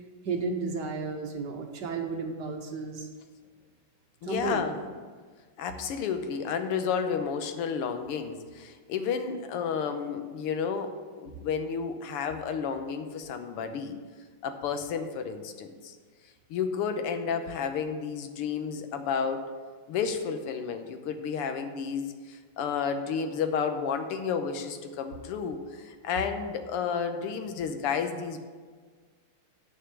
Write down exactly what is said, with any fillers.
hidden desires, you know, or childhood impulses, something like that. Yeah, absolutely. Unresolved emotional longings. Even, um, you know, when you have a longing for somebody, a person, for instance, you could end up having these dreams about wish fulfillment. You could be having these uh, dreams about wanting your wishes to come true. And uh, dreams disguise these